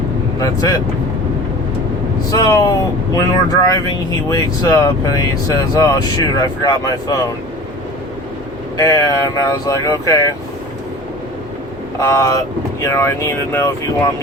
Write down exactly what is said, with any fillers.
That's it. So, when we're driving, he wakes up and he says, oh shoot, I forgot my phone. And I was like, okay, uh, you know, I need to know if you want me